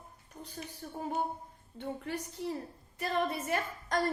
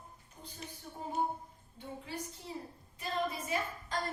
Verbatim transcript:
pour ce, ce combo. Donc le skin Terreur Désert à